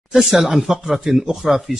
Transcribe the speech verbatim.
تسأل عن فقرة أخرى في